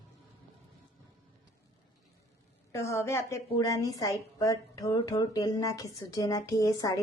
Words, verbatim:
તો હવે આપણે પૂળાની સાઈડ પર થોડું થોડું તેલ નાખીશું, જેનાથી એ સારી